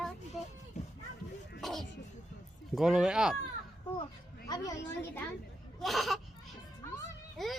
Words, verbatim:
Go all the way up. Oh, Abby, you want to get down? Yeah.